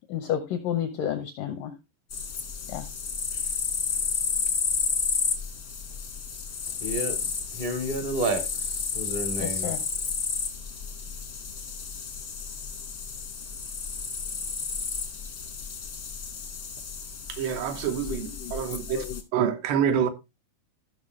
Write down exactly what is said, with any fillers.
And so people need to understand more. Yeah. Yeah, Henrietta Lacks was her name. Yes, sir. Yeah, absolutely. Uh, Henrietta